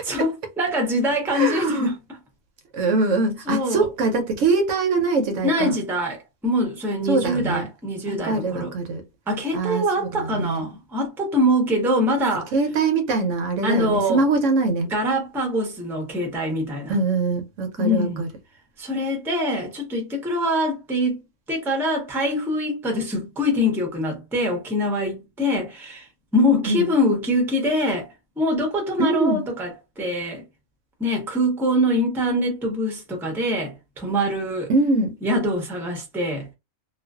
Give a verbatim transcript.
なんか時代感じるうん、あ、そっか、だって携帯がない時代か。ない時代。もうそれにじゅう代、にじゅう代の頃。あ、携帯はあったかな、あったと思うけど、まだ携帯みたいなあれだよね、スマホじゃないね。ガラパゴスの携帯みたいな。うん、わかるわかる。それでちょっと行ってくるわって言ってから台風一過ですっごい天気良くなって沖縄行って、もう気分ウキウキで、もうどこ泊まろうとかってね、空港のインターネットブースとかで泊まる宿を探して